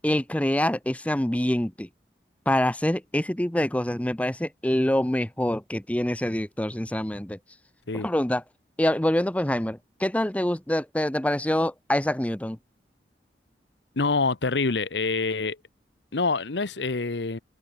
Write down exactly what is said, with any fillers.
el crear ese ambiente para hacer ese tipo de cosas me parece lo mejor que tiene ese director, sinceramente. Una Sí. pregunta, y a- volviendo a Oppenheimer, ¿qué tal te gusta, te, te pareció Isaac Newton? No, terrible. Eh, no, no es.